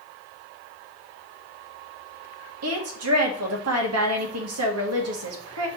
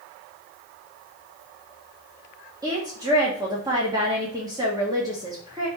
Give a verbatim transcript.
It's dreadful to fight about anything so religious as prayer.